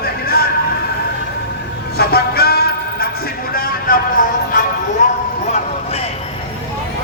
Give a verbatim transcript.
sapagkat nagsimula na po ang World War Three.